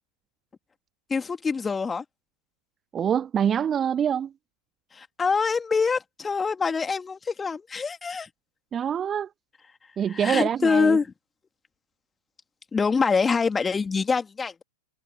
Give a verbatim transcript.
Kim Phút Kim Giờ hả? Ủa, bà Ngáo Ngơ biết không? Ờ em biết, trời ơi bài đấy em cũng thích lắm. Đó, thì chế bài đó hay. Đúng, bài đấy hay, bài đấy nhí nha nhí nhảnh.